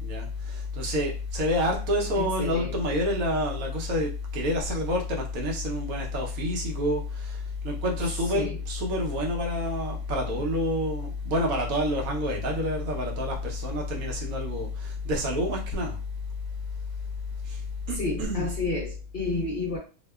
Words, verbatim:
Ya. Entonces se ve harto eso en los adultos mayores, la, la cosa de querer hacer deporte, mantenerse en un buen estado físico. Lo encuentro súper sí. súper bueno para, para todos los, bueno, para todos los rangos etarios, la verdad, para todas las personas, termina siendo algo de salud más que nada. Sí, así es. Y, y bueno,